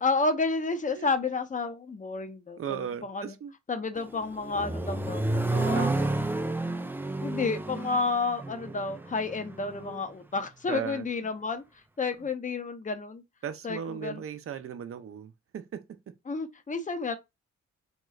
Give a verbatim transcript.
Oo, ganyan din sinasabi ng asawa ko, boring daw. Sabi ko Oo, pa nga tas sabi daw pang mga ano daw daw, mga hindi, mga ano daw, high-end daw na mga utak. Sabi ko, Ah. "Hindi naman." Sabi ko, "Hindi naman gano'n." Tas Sabi ko mamaya gano'n. makikisali naman ako. Hmm, minsan nga